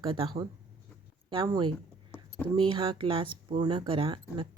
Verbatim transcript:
शिकत आहोत. त्यामुळे तुम्ही हा क्लास पूर्ण करा. नक्की